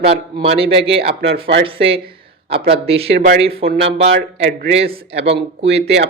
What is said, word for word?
আপনার মানি ব্যাগে, আপনার পার্সে আপনার দেশের বাড়ির ফোন নাম্বার, অ্যাড্রেস এবং কুয়েতে